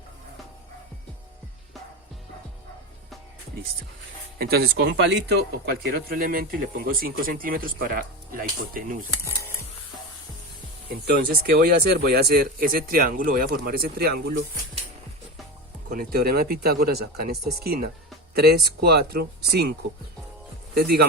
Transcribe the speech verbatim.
Listo. Entonces cojo un palito o cualquier otro elemento y le pongo cinco centímetros para la hipotenusa. Entonces, ¿qué voy a hacer? Voy a hacer ese triángulo, voy a formar ese triángulo con el teorema de Pitágoras acá en esta esquina. tres, cuatro, cinco. Entonces digamos